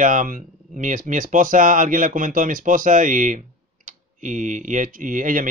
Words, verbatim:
Um, mi, mi esposa, alguien le comentó a mi esposa y, y, y, y ella me